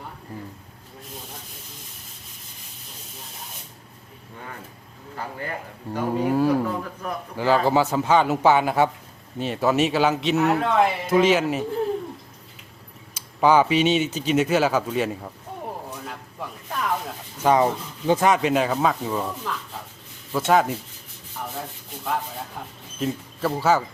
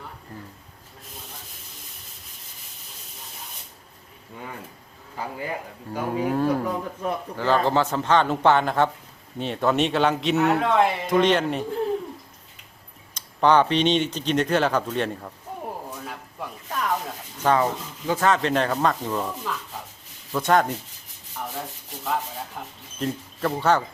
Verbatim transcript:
ครั้งแรกเรามีทดลองทดสอบแล้วเราก็มาสัมภาษณ์ลุงปานนะครับนี่ตอนนี้กำลังกินทุเรียนนี่ป้าปีนี้จะกินได้เท่าไหร่ครับทุเรียนนี่ครับโอ้นับฝั่งเศร้านะครับเศร้ารสชาติเป็นไงครับมักอยู่ครับมักครับรสชาตินี่เอาได้กูข้าวไปแล้วครับกินกับกูข้าว